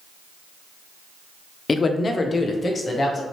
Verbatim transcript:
It would never do to fix the doubts of